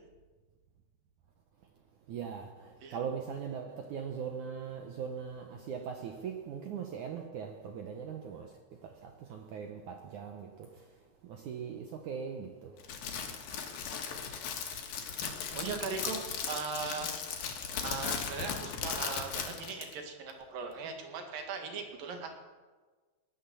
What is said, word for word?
Ya, kalau misalnya dapet yang zona zona Asia Pasifik mungkin masih enak ya, perbedaannya kan cuma sekitar satu sampai empat jam gitu, masih oke okay, gitu. Oh iya Kak Riko, uh, uh, sebenarnya aku suka uh, banget ini engage dengan obrolannya, cuman ternyata ini kebetulan